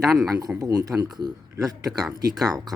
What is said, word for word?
ด้านหลังของพระองค์ท่านคือรัชกาลที่เก้าครับ